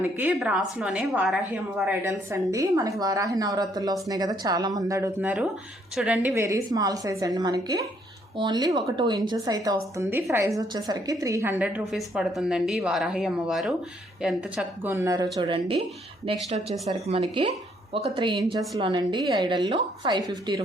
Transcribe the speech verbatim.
మనకి బ్రాస్ లోనే వారాహి అమ్మవారి ఐడల్స్ అండి. మనకి వారాహి నవరాత్రులు వస్తున్నాయి కదా, చాలా మంది అడుగుతున్నారు. చూడండి వెరీ స్మాల్ సైజ్ అండి, మనకి ఓన్లీ ఒక టూ ఇంచెస్ అయితే వస్తుంది. ప్రైస్ వచ్చేసరికి త్రీ హండ్రెడ్ రూపీస్ పడుతుందండి. వారాహి అమ్మవారు ఎంత చక్కగా ఉన్నారో చూడండి. నెక్స్ట్ వచ్చేసరికి మనకి ఒక త్రీ ఇంచెస్లోనండి ఐడల్లో ఫైవ్ ఫిఫ్టీ